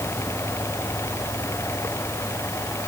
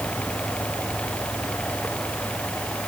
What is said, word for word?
(no speech)